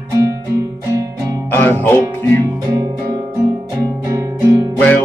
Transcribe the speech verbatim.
I hope you well